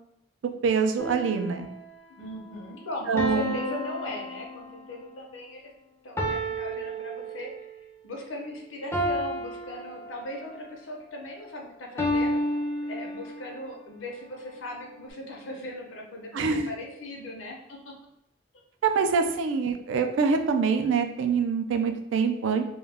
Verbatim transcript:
do peso ali, né. Uhum. Bom, com Então certeza não é, né, com certeza também eles estão ali tá olhando pra você, buscando inspiração, buscando talvez outra pessoa que também não sabe o que tá fazendo, eh, buscando ver se você sabe o que você tá fazendo pra poder fazer parecido, né. É, mas é assim, eu que eu retomei, né, tem não tem muito tempo, an